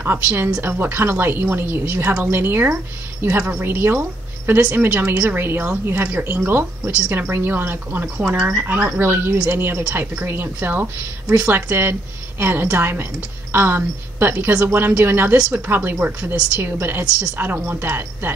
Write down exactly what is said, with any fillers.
options of what kind of light you want to use. You have a linear, you have a radial. For this image, I'm going to use a radial. You have your angle, which is going to bring you on a, on a corner. I don't really use any other type of gradient fill. Reflected, and a diamond. Um, but because of what I'm doing now, this would probably work for this too, but it's just, I don't want that, that